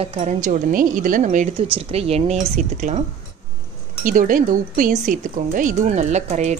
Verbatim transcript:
கரைஞ்ச உடனே இதில் நம்ம எடுத்து வச்சுருக்கிற எண்ணெயை சேர்த்துக்கலாம். இதோட இந்த உப்பையும் சேர்த்துக்கோங்க. இதுவும் நல்லா கரையட்டும்.